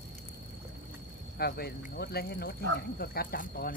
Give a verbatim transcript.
à về nốt lấy hết nốt thì nhãn có cắt chấm to